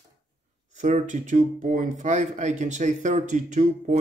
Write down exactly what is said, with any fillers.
thirty-two point five, I can say thirty-two point